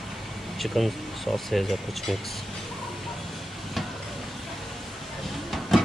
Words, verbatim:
chicken sausage or kuch mix.